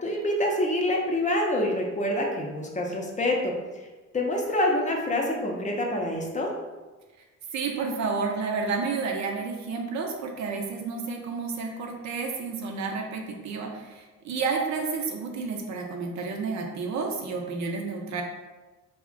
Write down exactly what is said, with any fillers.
Tú invita a seguirla en privado y recuerda que buscas respeto. ¿Te muestro alguna frase concreta para esto? Sí, por favor, la verdad me ayudaría a ver ejemplos porque a veces no sé cómo ser cortés sin sonar repetitiva. Y hay frases útiles para comentarios negativos y opiniones neutrales.